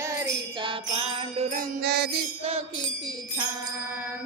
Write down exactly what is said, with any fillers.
हरीचा पांडुरंग दिसतो किती छान.